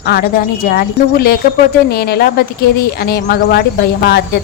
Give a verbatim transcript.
ఆడదాని జాలి. నువ్వు లేకపోతే నేనెలా బతికేది అనే మగవాడి భయం. బాధ్యత